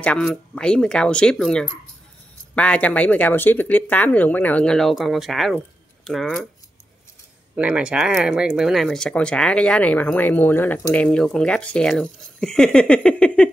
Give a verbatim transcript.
ba trăm bảy mươi k bao ship luôn nha, ba trăm bảy mươi k bao ship được clip tám luôn. Bác nào ưng alo con con xả luôn đó. Hôm nay mà xả bữa nay mà con xả cái giá này mà không ai mua nữa là con đem vô con gáp xe luôn.